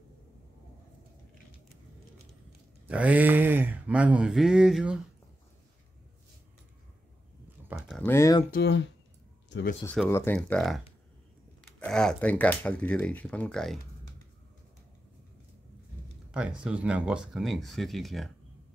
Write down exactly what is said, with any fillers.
Aí, mais um vídeo. Apartamento. Deixa eu ver se o celular tá, tá, ah, tá encaixado aqui direitinho pra não cair. Apareceu uns negócios que eu nem sei o que que é.